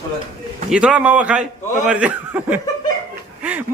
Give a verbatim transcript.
એ થોડા માવા ખાય તમારી